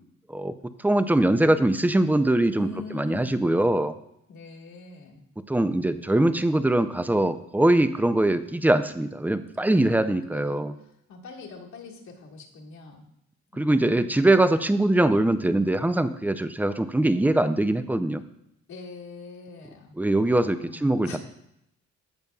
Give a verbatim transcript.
어 보통은 좀 연세가 좀 있으신 분들이 좀 그렇게 많이 하시고요. 네. 보통 인제 젊은 친구들은 가서 거의 그런 거에 끼지 않습니다. 왜냐면 빨리 일해야 되니까요. 아 빨리 일하고 빨리 집에 가고 싶군요. 그리고 인제 예 집에 가서 친구들이랑 놀면 되는데 항상 그게 저 제가 좀 그런 게 이해가 안 되긴 했거든요. 네. 왜 여기 와서 이렇게 친목을 다